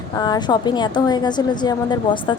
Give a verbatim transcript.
আর shopping এত হয়ে গেছিলো যে আমাদের বস্তা